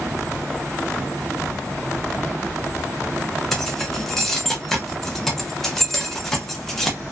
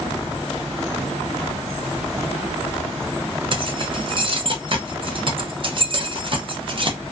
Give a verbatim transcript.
(no speech)